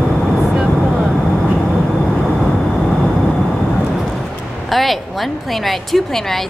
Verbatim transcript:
All right, one plane ride, two plane rides